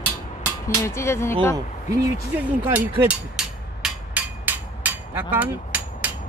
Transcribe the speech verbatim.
비닐 찢어지니까? 어, 비닐이 찢어지니까 이렇게 약간